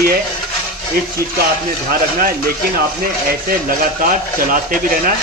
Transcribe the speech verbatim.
है, इस चीज़ का आपने ध्यान रखना है। लेकिन आपने ऐसे लगातार चलाते भी रहना है।